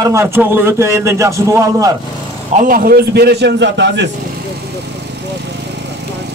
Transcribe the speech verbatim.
Barınar çoğulu öte elden жақсы dua aldыңlar. Allah özü bereceğiniz zatı aziz.